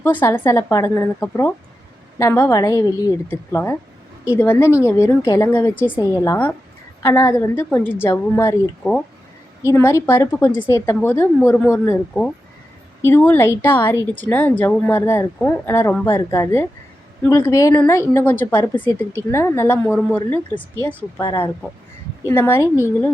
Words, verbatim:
இப்போ சலசலப்பு அடங்கினதுக்கப்புறம் நம்ம வலையை வெளியே எடுத்துக்கலாம். இது வந்து நீங்கள் வெறும் கிழங்க வச்சே செய்யலாம். ஆனால் அது வந்து கொஞ்சம் ஜவ்வு மாதிரி இருக்கும். இது மாதிரி பருப்பு கொஞ்சம் சேர்த்தும் போது மொறுமொறுன்னு இருக்கும். இதுவும் லைட்டாக ஆறிடுச்சுன்னா ஜவ்வு மாதிரி தான் இருக்கும், ஆனால் ரொம்ப இருக்காது. உங்களுக்கு வேணும்னா இன்னும் கொஞ்சம் பருப்பு சேர்த்துக்கிட்டிங்கன்னா நல்லா மொறுமொறுன்னு கிறிஸ்பியாக சூப்பராக இருக்கும். இந்த மாதிரி நீங்களும்